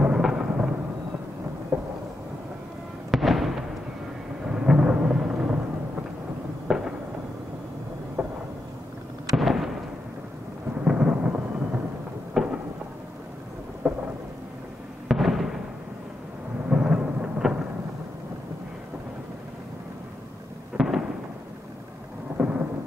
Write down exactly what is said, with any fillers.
(no speech)